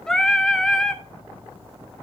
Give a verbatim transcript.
(no speech)